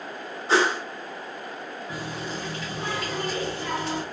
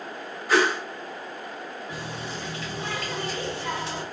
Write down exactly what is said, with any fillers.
(no speech)